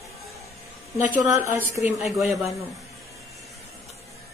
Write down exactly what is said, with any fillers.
Natural ice cream ay guayabano.